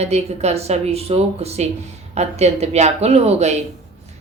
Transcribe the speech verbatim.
देखकर सभी शोक से अत्यंत व्याकुल हो गए।